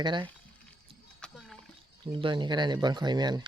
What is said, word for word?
ก็ได้เบื้องนี้ก็ได้เนี่ยเบื้องคอยแม่น